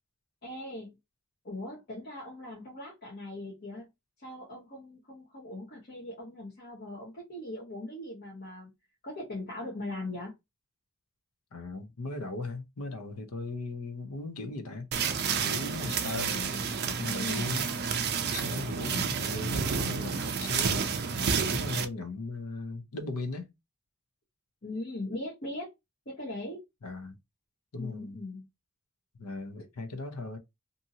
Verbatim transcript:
Ê, ủa tính ra ông làm trong lab cả ngày vậy kìa. Sao ông không không không uống cà phê thì ông làm sao mà ông thích cái gì, ông uống cái gì mà mà có thể tỉnh táo được mà làm vậy? À, mới đầu hả? Mới đầu thì tôi uống kiểu gì ta? Uống Monster, tự sữa thì uống thì sữa ngậm uh, dopamine á. Ừ, biết biết biết cái đấy. À, đúng Ừ. rồi. Ừ. Là hai cái đó thôi.